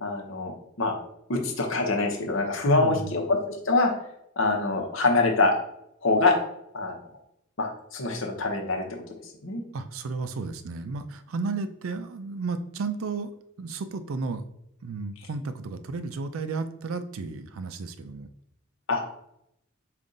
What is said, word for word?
あの、ま、鬱とかじゃないすけど、なんか不安を引き起こす人は、あの、離れた方が、あの、ま、その人のためになるってことですよね。あ、それはそうですね。ま、離れて、ま、ちゃんと外との、うん、コンタクトが取れる状態であったらっていう話ですけども。あ。